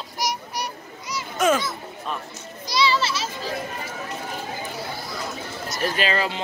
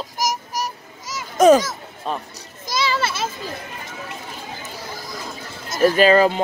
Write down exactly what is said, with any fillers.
Ugh. Oh. Is there a